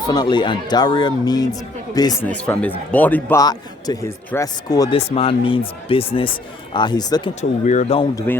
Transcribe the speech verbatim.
Definitely, and Dario means business. From his body back to his dress code, this man means business. Uh, he's looking to wear down Dwayne